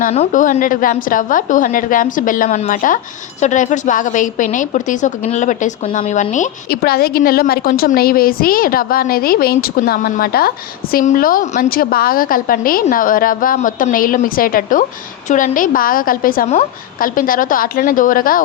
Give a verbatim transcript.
నాను two hundred grams రవ్వ, two hundred grams బెల్లం అనమాట. సో డ్రై ఫ్రూట్స్ బాగా వేగిపోయినాయి. ఇప్పుడు తీసి ఒక గిన్నెలో పెట్టేసుకుందాం ఇవన్నీ. ఇప్పుడు అదే గిన్నెలో మరి కొంచెం నెయ్యి వేసి రవ్వ అనేది వేయించుకుందాం అనమాట. సిమ్లో మంచిగా బాగా కలపండి, రవ్వ మొత్తం నెయ్యిలో మిక్స్ అయ్యేటట్టు చూడండి. బాగా కలిపేసాము. కలిపిన తర్వాత అట్లనే దూరగా